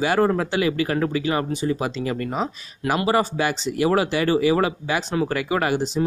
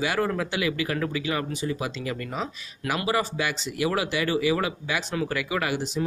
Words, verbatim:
வேற ஒரு மெத்தடில் எப்படி கண்டுபிடிக்கலாம் அப்படின்னு சொல்லி பார்த்தீங்க அப்படின்னா நம்பர் ஆஃப் பேக்ஸ் எவ்வளோ தேடு எவ்வளோ பேக்ஸ் நமக்கு ரெக்கார்ட் ஆகுது சிம்